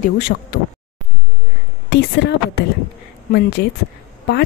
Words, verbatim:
देऊ शकतो. तिसरा बदल म्हणजेच पाच